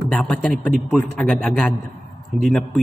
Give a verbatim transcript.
dapat yan ipa-default agad-agad. Hindi na